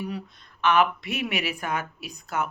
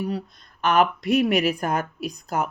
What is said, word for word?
हूँ, आप भी मेरे साथ इसका